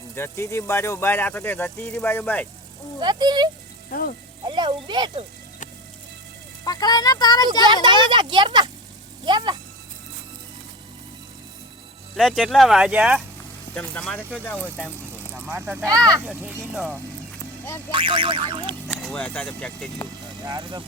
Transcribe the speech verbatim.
જતી હતી બાજો બાર આ તો કે જતી હતી બાજો બાર જતી હતી હા એટલે ઉભે તો પકડા ના તારે ઘેર દઈ જા ઘેર દા ઘેર દા લે કેટલા વાગ્યા તમ તમારે શું જાવ હોય ટાઈમ તમાર તો ટાઈમ થયો ઠેલી લો એ ફેક્ટરી વાળી ઓય તારે ફેક્ટરી યાર તો